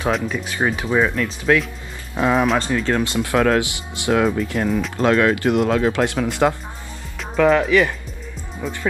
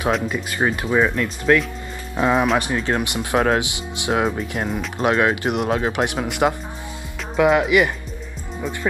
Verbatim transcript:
tight and tick screwed to where it needs to be. Um, I just need to get them some photos so we can logo do the logo placement and stuff. But yeah, looks pretty